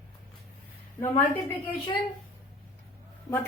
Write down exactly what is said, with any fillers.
Now multiplication